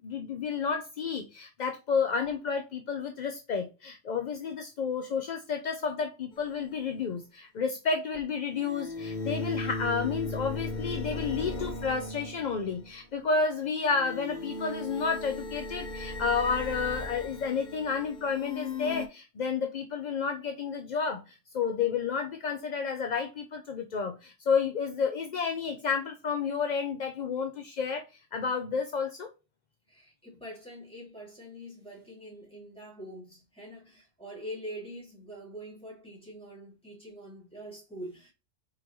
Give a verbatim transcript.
we will not see that per unemployed people with respect. Obviously the sto- social status of that people will be reduced, respect will be reduced. They will ha- uh, means obviously they will lead to frustration only, because we uh, when a people is not educated, uh, or uh, is anything unemployment is there, then the people will not getting the job, so they will not be considered as a right people to be talked. So is the is there any example from your end that you want to share about this also? a person a person is working in in the homes है ना, or a lady is go- going for teaching on teaching on the school.